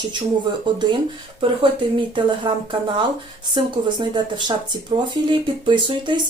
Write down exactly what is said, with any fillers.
Чому ви один, переходьте в мій телеграм-канал, ссылку ви знайдете в шапці профілі, підписуйтесь.